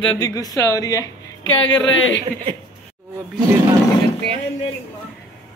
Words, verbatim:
दादी गुस्सा हो रही है, क्या कर रहे हैं? वो अभी फिर बातें करते हैं।